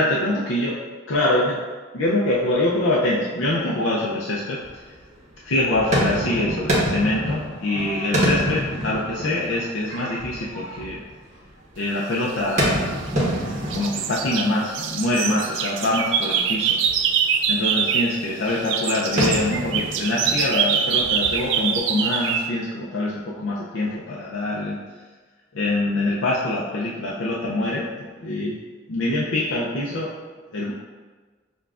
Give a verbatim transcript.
Te cuento que yo, claro, yo nunca he jugado, yo jugaba tenis, yo nunca he jugado sobre césped. Sí he jugado sobre arcilla y sobre cemento, y el césped, a lo que sé, es que es más difícil porque eh, la pelota como que patina más, mueve más, o sea, va más por el piso. Entonces tienes que saber calcular bien, ¿no? Porque en la arcilla la pelota te boca un poco más, tienes como tal vez un poco más de tiempo para darle. En, en el pasto la, la pelota muere y ni bien pica al piso, el